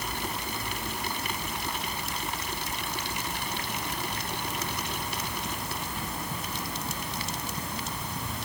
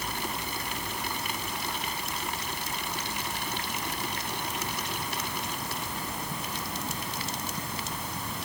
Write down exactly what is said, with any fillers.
(no speech)